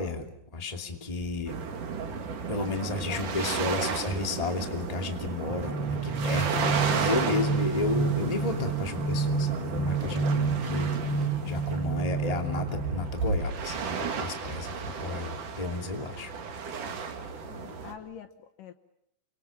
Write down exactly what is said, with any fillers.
É, eu acho assim que pelo menos as de João Pessoa elas são serviçáveis pelo que a gente mora, aqui perto. Eu mesmo, eu, eu nem vou tanto pra João Pessoa, sabe? Eu vou mais pra Jacumã, que Jacumã é, é a nata, nata goiaba, sabe? As praias aqui na Paraíba, pelo menos eu acho. Ali é, é